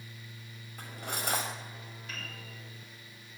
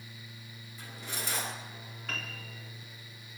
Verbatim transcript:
(no speech)